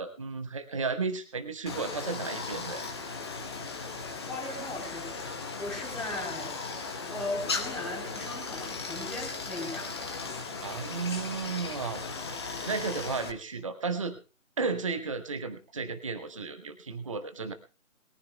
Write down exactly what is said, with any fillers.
嗯，还哎呀，还没还没去过，它在哪一边的？花莲很好吃，我是在呃湖南商场旁边那一家。啊，那个的话还没去到，但是这个这个这个店我是有有听过的，真的。